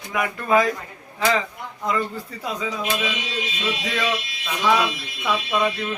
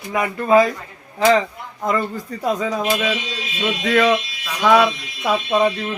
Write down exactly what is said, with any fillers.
নান্টু ভাই, হ্যাঁ, আরো উপস্থিত আছেন আমাদের শ্রদ্ধেয় আমার চাঁদপাড়া